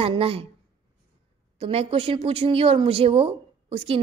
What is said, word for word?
जानना है। तो मैं क्वेश्चन पूछूंगी और मुझे वो उसकी